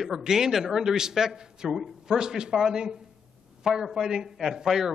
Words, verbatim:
or gained and earned the respect through first responding, firefighting, and fire